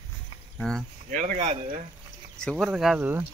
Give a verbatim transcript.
చివరిది కాదు